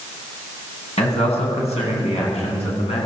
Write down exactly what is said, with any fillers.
And also concerning the actions of the man.